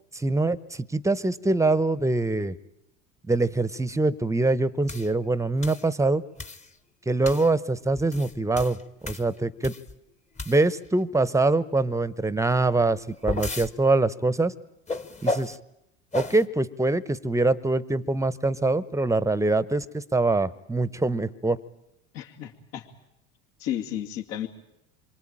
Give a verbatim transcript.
si no, si quitas este lado de, del ejercicio de tu vida, yo considero, bueno, a mí me ha pasado que luego hasta estás desmotivado. O sea, te, que ves tu pasado cuando entrenabas y cuando hacías todas las cosas, dices, ok, pues puede que estuviera todo el tiempo más cansado, pero la realidad es que estaba mucho mejor. Sí, sí, sí, también.